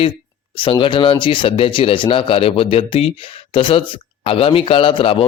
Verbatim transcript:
संघटनांची सध्याची रचना, कार्यपद्धती तसंच आगामी काळात राबव